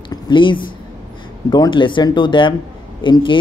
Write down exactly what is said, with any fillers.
Please don't listen to them. In case